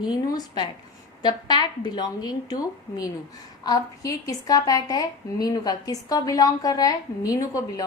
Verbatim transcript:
मीनू's PAT, the PAT belonging to Meenu. अब ये किसका पैट है? मीनू का। किसका बिलोंग कर रहा है? मीनू को बिलोंग